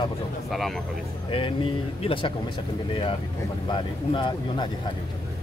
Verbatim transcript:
Salama kabisa. Eh, ni bila shaka umeshatembelea vituo mbalimbali. Unaionaje hali?